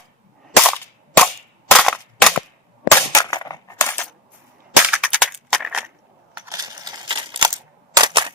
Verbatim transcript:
(no speech)